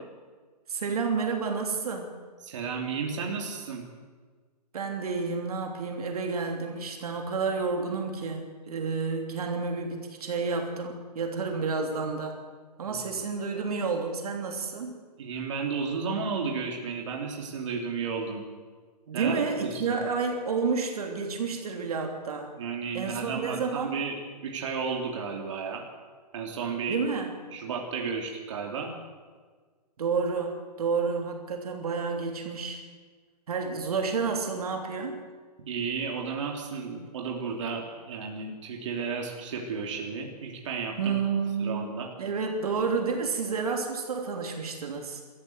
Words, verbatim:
Selam, merhaba, nasılsın? Selam, iyiyim. Sen nasılsın? Ben de iyiyim, ne yapayım? Eve geldim işten, o kadar yorgunum ki. Ee, kendime bir bitki çayı yaptım. Yatarım birazdan da. Ama sesini duydum, iyi oldum. Sen nasılsın? İyiyim ben de uzun zaman oldu görüşmeyeli. Ben de sesini duydum, iyi oldum. Değil Neler mi? İki yapıyorsun? ay olmuştur, geçmiştir bile hatta. Yani En son nereden ne baksan zaman? bir üç ay oldu galiba ya. En son Değil bir mi? Şubat'ta görüştük galiba. Doğru, doğru. Hakikaten bayağı geçmiş. Her Zoşa nasıl, ne yapıyor? İyi, o da ne yapsın? O da burada yani Türkiye'de Erasmus yapıyor şimdi. İlk ben yaptım, sıra Hmm, onda. evet doğru değil mi? Siz Erasmus'ta tanışmıştınız.